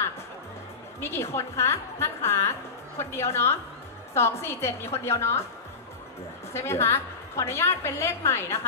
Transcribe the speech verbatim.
มีกี่คนคะท่านขาคนเดียวเนาะสองสี่เจ็ดมีคนเดียวเนาะใช่ไหมคะขออนุญาตเป็นเลขใหม่นะคะ